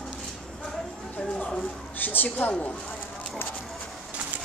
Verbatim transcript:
还是说十七块五？